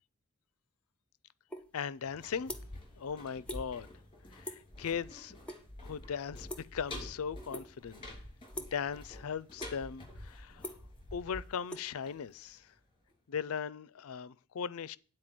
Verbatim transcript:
And dancing? Oh my god. Kids who dance become so confident. Dance helps them overcome shyness. They learn um, coordination,